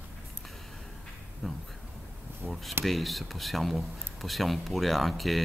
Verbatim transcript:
workspace, possiamo, possiamo pure anche